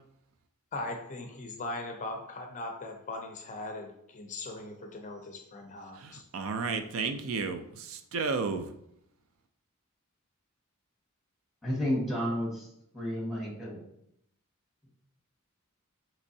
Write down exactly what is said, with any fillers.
I think he's lying about cutting off that bunny's head and, and serving it for dinner with his friend Hans. All right, thank you. Stove. I think Donald's scream like a